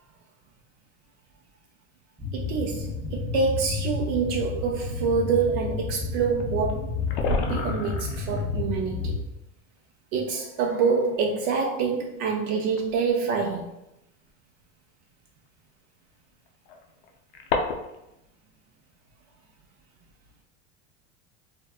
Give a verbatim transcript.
It is. It takes you into a further and explore what could be a next for humanity. It's a both exciting and little terrifying.